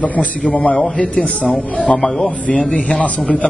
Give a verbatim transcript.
Conseguir uma maior retenção, uma maior venda em relação ao que ele está